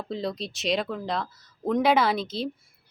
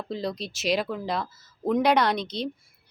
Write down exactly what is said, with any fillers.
లోకి చేరకుండా ఉండడానికి